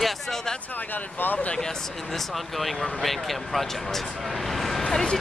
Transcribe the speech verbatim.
Yeah, so that's how I got involved, I guess, in this ongoing Rubber Band Camp project. How did you